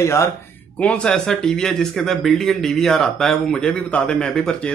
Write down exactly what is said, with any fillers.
यार कौन सा ऐसा टीवी है जिसके अंदर बिल्डिंग इन डीवीआर आता है, वो मुझे भी बता दे, मैं भी परचेज